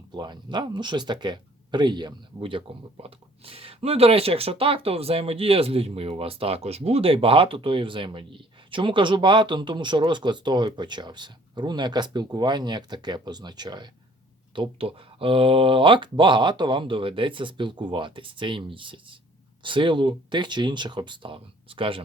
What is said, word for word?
плані. Да? Ну, щось таке приємне в будь-якому випадку. Ну і, до речі, якщо так, то взаємодія з людьми у вас також буде і багато тої взаємодії. Чому кажу багато? Ну, тому що розклад з того і почався. Руна, яка спілкування як таке позначає. Тобто, е- акт багато вам доведеться спілкуватись цей місяць. В силу тих чи інших обставин, скажімо